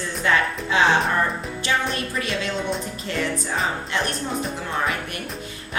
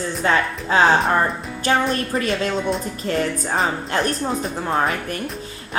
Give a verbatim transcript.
that uh, are generally pretty available to kids. Um, at least most of them are, I think.